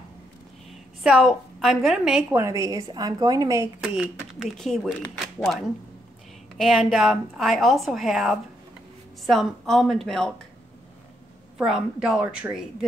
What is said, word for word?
So I'm going to make one of these. I'm going to make the, the kiwi one. And um, I also have some almond milk from Dollar Tree.